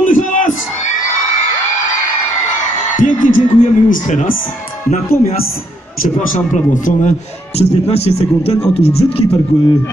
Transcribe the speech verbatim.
Hałas! Pięknie dziękujemy już teraz. Natomiast, przepraszam, prawą stronę, przez piętnaście sekund ten otóż brzydki perku...